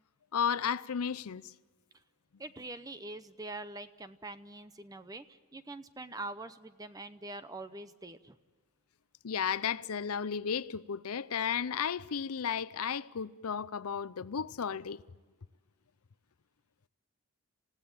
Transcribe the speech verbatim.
or affirmations. It really is. They are like companions in a way. You can spend hours with them and they are always there. Yeah, that's a lovely way to put it, and I feel like I could talk about the books all day.